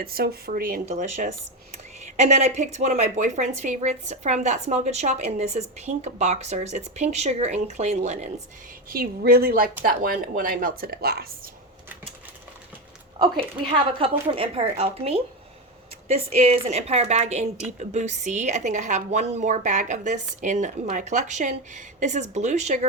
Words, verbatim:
It's so fruity and delicious. And then I picked one of my boyfriend's favorites from that Smell Good shop, and this is Pink Boxers. It's pink sugar and clean linens. He really liked that one when I melted it last. Okay, we have a couple from Empire Alchemy. This is an Empire bag in Deep Blue Sea. I think I have one more bag of this in my collection. This is Blue Sugar